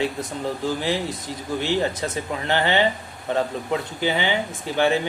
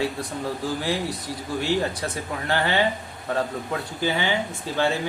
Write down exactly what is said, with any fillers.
एक दशमलव दो में इस चीज़ को भी अच्छा से पढ़ना है और आप लोग पढ़ चुके हैं इसके बारे में।